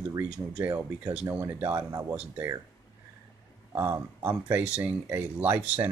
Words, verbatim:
the regional jail because no one had died and I wasn't there. Um, I'm facing a life sentence.